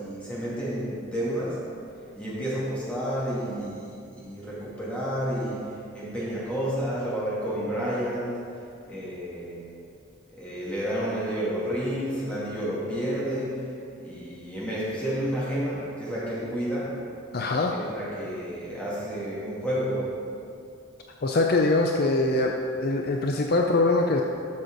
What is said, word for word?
se mete en deudas y empieza a apostar y, y recuperar y empeña cosas. Lo va a ver Kobe Bryant, eh, eh, le da un anillo de los Rings, el anillo lo pierde, y en especial una gema, que es la que él cuida, Ajá. es la que hace un juego. O sea que digamos que el, el principal problema que